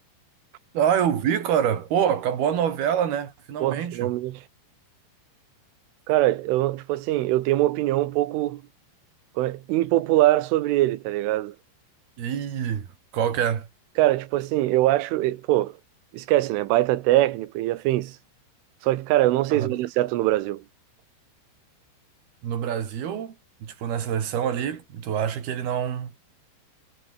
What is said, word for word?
Ah, eu vi, cara. Pô, acabou a novela, né? Pô, Finalmente. finalmente. Cara, eu, tipo assim, eu tenho uma opinião um pouco é, impopular sobre ele, tá ligado? Ih, qual que é? Cara, tipo assim, eu acho, eh, pô, esquece, né? Baita técnico e afins. Só que, cara, eu não sei se vai Aham. dar certo no Brasil. No Brasil, tipo, na seleção ali, tu acha que ele não.